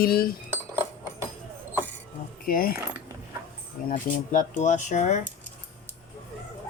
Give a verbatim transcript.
Okay. Lagyan natin yung flat washer.